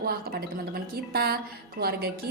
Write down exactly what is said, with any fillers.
kepada teman-teman kita, keluarga kita.